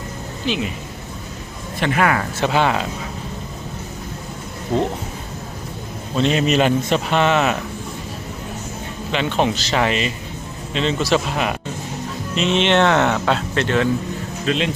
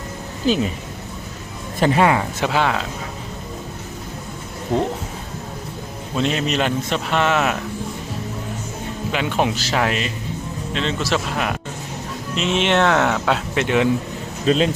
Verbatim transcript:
นี่ไงชั้นห้าเสื้อผ้าโอ้วันนี้มีร้านเสื้อผ้าร้านของใช้ในเรื่องกุเสื้อผ้าเนี่ยไปไปเดินเดินเล่น